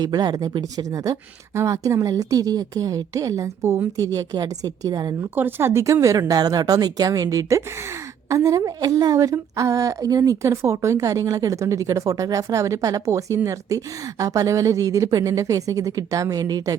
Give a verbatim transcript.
ടേബിളായിരുന്നു പിടിച്ചിരുന്നത്. ബാക്കി നമ്മളെല്ലാം തിരിയൊക്കെ ആയിട്ട് എല്ലാം പൂവും തിരിയൊക്കെ ആയിട്ട് സെറ്റ് ചെയ്താണ്. നമ്മൾ കുറച്ചധികം പേരുണ്ടായിരുന്നു കേട്ടോ നിൽക്കാൻ വേണ്ടിയിട്ട്. അന്നേരം എല്ലാവരും ഇങ്ങനെ നിൽക്കുന്ന ഫോട്ടോയും കാര്യങ്ങളൊക്കെ എടുത്തുകൊണ്ടിരിക്കുകയാണ്. ഫോട്ടോഗ്രാഫർ അവർ പല പോസിൽ നിർത്തി പല പല രീതിയിൽ പെണ്ണിൻ്റെ ഫേസൊക്കെ ഇത് കിട്ടാൻ വേണ്ടിയിട്ടൊക്കെ